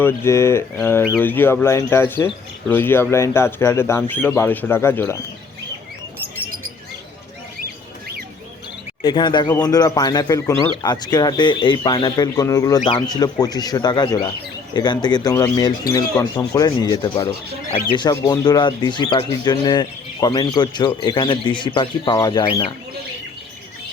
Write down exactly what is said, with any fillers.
যে রোজি অফলাইনটা আছে, রোজি অফলাইনটা আজকের হাটে দাম ছিল বারোশো টাকা জোড়া। এখানে দেখো বন্ধুরা পাইনাপেল কনুর, আজকের হাটে এই পাইনাপেল কনুরগুলোর দাম ছিল পঁচিশশো টাকা জোড়া। এখান থেকে তোমরা মেল ফিমেল কনফার্ম করে নিয়ে যেতে পারো। আর যেসব বন্ধুরা দেশি পাখির জন্য কমেন্ট করছো, এখানে দেশি পাখি পাওয়া যায় না।